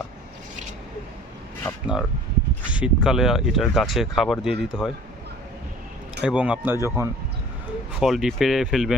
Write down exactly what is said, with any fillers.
আপনার শীতকালে এটার গাছে খাবার দিয়ে দিতে হয় এবং আপনার যখন ফলটি পেরে ফেলবেন